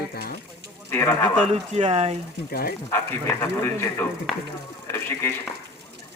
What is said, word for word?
तेरा धावा आकी बेतापुरी चेतो ऋषिकेश